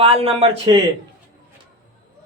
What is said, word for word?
सवाल नंबर छः,